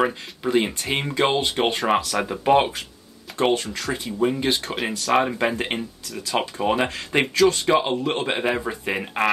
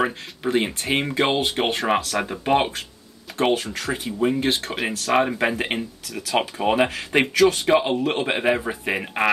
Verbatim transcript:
brilliant team goals, goals from outside the box, goals from tricky wingers cutting inside and bend it into the top corner. They've just got a little bit of everything. And